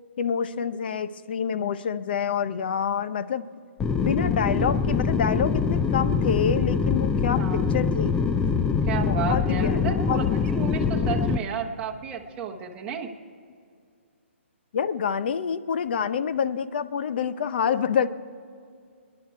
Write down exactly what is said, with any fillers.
Emotions हैं, extreme emotions हैं, और यार मतलब बिना डायलॉग के, मतलब डायलॉग इतने कम थे लेकिन वो क्या हाँ पिक्चर थी। क्या बात है, मतलब हॉलीवुड मूवीज तो सच में यार काफी अच्छे होते थे नहीं। यार गाने ही, पूरे गाने में बंदे का पूरे दिल का हाल बदल